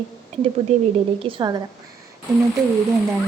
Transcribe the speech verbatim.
എൻ്റെ പുതിയ വീഡിയോയിലേക്ക് സ്വാഗതം. ഇന്നത്തെ വീഡിയോ എന്താണ്